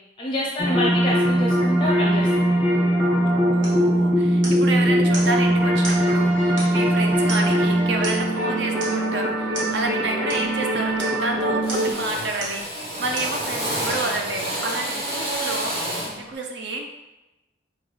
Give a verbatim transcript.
పని చేస్తాను. Multi tasking చేసుకుంటా పని చేస్తాను. ఓహో! ఇప్పుడు ఎవరైనా చుట్టాలు ఇంటికొచ్చినప్పుడు మీ ఫ్రెండ్స్ కానీ, ఇంకెవరైనా ఫోన్ చేస్తూ ఉంటారు. అలాంటి టైంలో ఏం చేస్తారు? చుట్టాలతో ఫోన్ మాట్లాడాలి. మళ్ళీ ఏమో ఫ్రెండ్స్ కూడా వదలట్లేదు. అలాంటి సిట్యుయేషన్‌లో మీకు అసలు ఏం